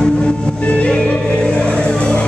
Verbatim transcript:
(no speech)